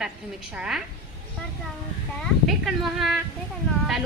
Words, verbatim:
प्राथमिक शाळा डेक्कन मोहा